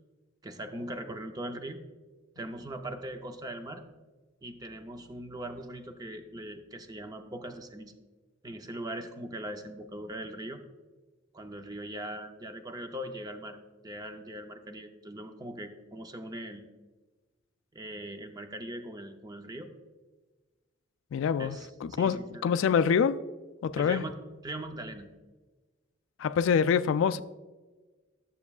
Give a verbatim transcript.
que está como que recorriendo todo el río. Tenemos una parte de Costa del Mar y tenemos un lugar muy bonito que, le- que se llama Bocas de Ceniza. En ese lugar es como que la desembocadura del río, cuando el río ya, ya ha recorrido todo y llega al mar, llega, al- llega al mar Caribe. Entonces vemos como que cómo se une el, eh, el mar Caribe con el, con el río. Mira vos. Es, C- ¿Cómo, sí, sí, sí. cómo se llama el río? Otra El río, vez. Mag- río Magdalena. Ah, pues es el río famoso.